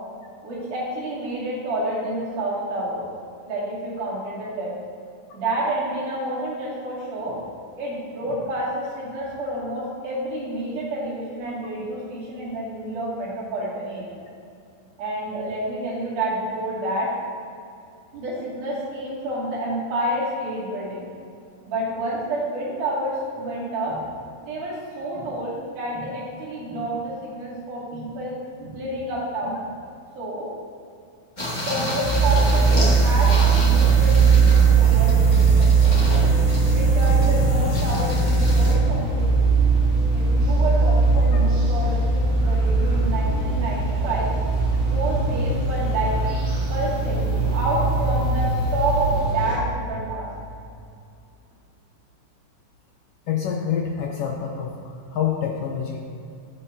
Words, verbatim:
which actually made it taller than the South Tower, like if you counted the left. That antenna wasn't just for show, it broadcasted signals for almost every major television and radio station in the New York metropolitan area. And let me tell you that before that, the signals came from the Empire State Building. But once the Twin Towers went up, they were so tall that they actually blocked the signals for people living uptown. So, It's a great example of how technology